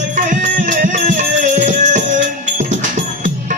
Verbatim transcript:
(no speech)